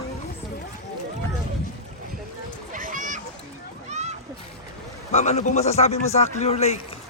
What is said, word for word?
Ma'am, ano po masasabi mo sa Clear Lake?